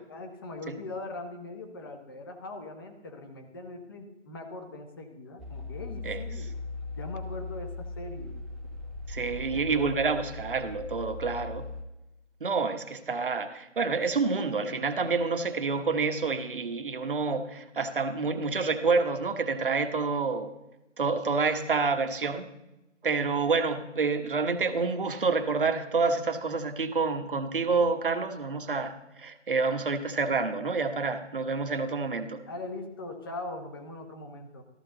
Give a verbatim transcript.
que se me había olvidado de Randy Medio, pero al ver, ajá, obviamente, el remake de Netflix, me acordé enseguida, como que, hey, es... ya me acuerdo de esa serie. Sí, y, y volver a buscarlo todo, claro. No, es que está, bueno, es un mundo, al final también uno se crió con eso y, y, y uno, hasta mu muchos recuerdos, ¿no? Que te trae todo, to toda esta versión. Pero bueno, eh, realmente un gusto recordar todas estas cosas aquí con, contigo, Carlos. Vamos a... Eh, vamos ahorita cerrando, ¿no? Ya para, nos vemos en otro momento. Dale, listo, chao, nos vemos en otro momento.